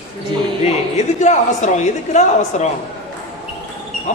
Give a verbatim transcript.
எதுக்குடா அவசரம் எதுக்குடா அவசரம்